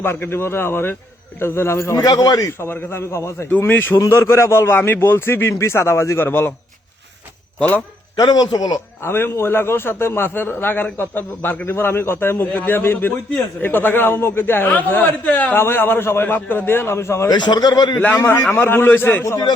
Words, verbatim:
তুমি সুন্দর করে বলবো, আমি বলছি বিএনপি চাঁদাবাজি করে, বলো বলো কেন বলছো বলো। আমি মহিলাগুলোর সাথে মাছের রাগারের কথা মার্কেটিং আমি কথায় মুখে দিয়ে এই কথাকে আমার মুখে দিয়ে আমি আমার সবাই মাফ করে দিয়ে আমি সবাই সরকার আমার ভুল হয়েছে।